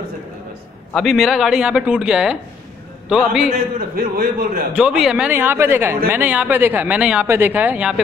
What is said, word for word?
अभी मेरा गाड़ी यहाँ पे टूट गया है तो अभी फिर वही बोल रहे हैं जो भी है, मैंने यहाँ पे देखा है मैंने यहाँ पे देखा है मैंने यहाँ पे देखा है यहाँ पे